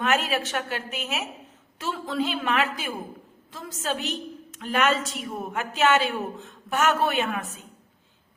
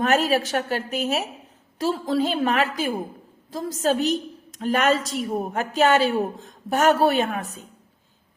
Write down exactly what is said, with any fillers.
तुम्हारी रक्षा करते हैं, तुम उन्हें मारते हो। तुम सभी लालची हो, हत्यारे हो, भागो यहाँ से।